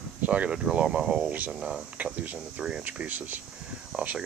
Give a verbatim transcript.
So I got to drill all my holes and uh, cut these into three inch pieces. Also